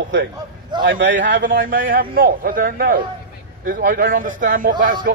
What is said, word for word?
thing. I may have and I may have not. I don't know. I don't understand what that's got